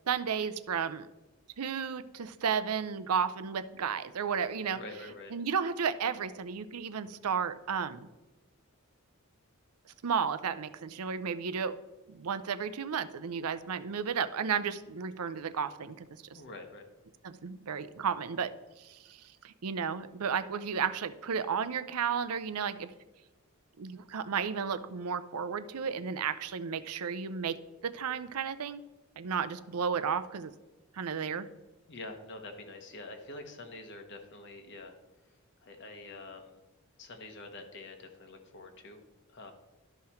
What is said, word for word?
Sundays from two to seven golfing with guys or whatever, you know? Right, right, right. And you don't have to do it every Sunday. You could even start, um small, if that makes sense. You know, or maybe you do it once every two months, and then you guys might move it up. And I'm just referring to the golf thing because it's just Right, right. something very common. But you know, but like if you actually put it on your calendar, you know, like if you co- might even look more forward to it, and then actually make sure you make the time, kind of thing, like not just blow it off because it's kind of there. Yeah, no, that'd be nice. Yeah, I feel like Sundays are definitely, yeah. I, I um Sundays are that day I definitely look forward to. Uh,